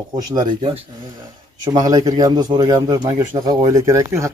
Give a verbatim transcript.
qo'shnilar ekan. Shu mahallaga kirganimda so'raganimda menga shunaqa oila kerak-ku,